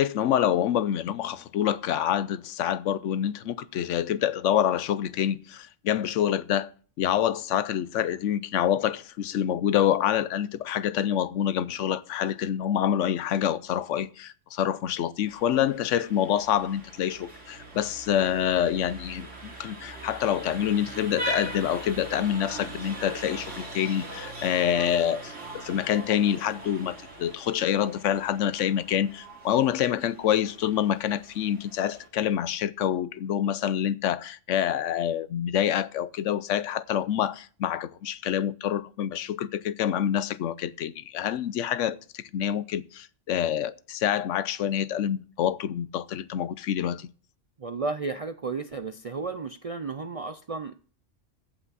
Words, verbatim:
شايف إن هُم لو هُم بما إن هُم خفضوا لك عدد الساعات برضه، وإن أنت ممكن ت تبدأ تدوّر على شغل تاني جنب شغلك ده، يعوّض الساعات الفرق دي، ويمكن يعوّض لك الفلوس اللي موجودة، وعلى الأقل تبقى حاجة تانية مضمونة جنب شغلك في حالة إن هُم عملوا أي حاجة أو اتصرفوا أي تصرُّف مش لطيف، والّا أنت شايف الموضوع صعب إن أنت تلاقي شغل؟ بس آه، يعني ممكن حتى لو تعمله إن أنت تبدأ تقدّم أو تبدأ تأمِّن نَفْسك بإن أنت تلاقي شغل تاني آآ في مكان تاني لحد وما ت تاخدش أي رَد فعل لحد ما تلاقي مكان، وأول ما تلاقي مكان كويس وتضمن مكانك فيه، يمكن ساعتها تتكلم مع الشركة وتقول لهم مثلًا اللي أنت آآ مضايقك أو كده، وساعتها حتى لو هُم ما عجبهمش الكلام واضطروا إن هُم يمشّوك، أنت كده، كده مأمِّن نفسك بمكان تاني. هل دي حاجة تفتكر إن هي ممكن آآ تساعد معاك شوية إن هي تقلل من التوتر والضغط اللي أنت موجود فيه دلوقتي؟ والله هي حاجة كويسة، بس هو المشكلة إن هم أصلًا